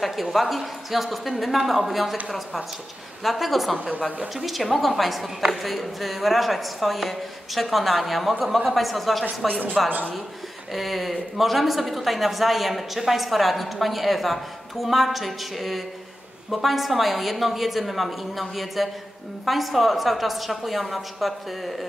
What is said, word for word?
takie uwagi, w związku z tym my mamy obowiązek to rozpatrzyć. Dlatego są te uwagi. Oczywiście mogą Państwo tutaj wy, wyrażać swoje przekonania, mogą, mogą Państwo zgłaszać swoje uwagi. Yy, możemy sobie tutaj nawzajem, czy Państwo radni, czy Pani Ewa, tłumaczyć, yy, bo Państwo mają jedną wiedzę, my mamy inną wiedzę. Państwo cały czas szafują na przykład yy,